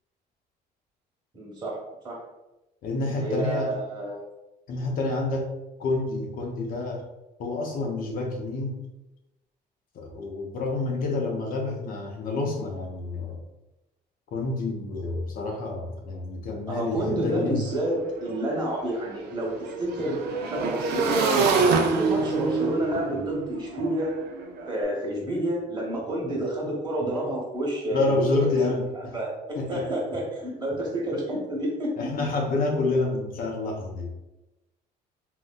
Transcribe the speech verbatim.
مم، صح صح. الناحية هي التانية الناحية التانية عندك كوندي كوندي ده هو أصلا مش باك يمين. ف- وبرغم من كده لما غاب احنا احنا لصنا يعني. كوندي بصراحة يعني كان ما هو مالي كوندو الحتة ده دي. بالذات اللي انا ع- يعني لو تفتكر فاكر ماتش برشلونه، فاكر ماتش برشلونه لعبت ضد اشبيليا في في اشبيليا لما كوندي ده خد الكرة وضربها في وش ضرب جوردي لوريس ألبا. وكعبها. لو تفتكر الحته دي. احنا حبيناه كلنا من ساعة اللحظة دي.